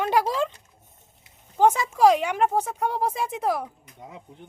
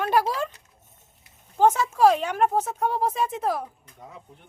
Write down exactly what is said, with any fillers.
ঠাকুর প্রসাদ কই? আমরা প্রসাদ খাবো, বসে আছি তো।